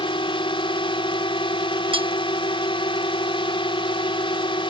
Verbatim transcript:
(no speech)